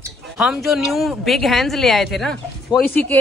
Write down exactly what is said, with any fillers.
हम जो new big hands ले आए थे ना, वो इसी के